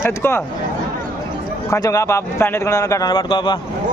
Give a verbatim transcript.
ఎత్తుకో కొంచెం కాపా ఫ్యాన్ ఎత్తుకున్నా గట్ట పట్టుకోపా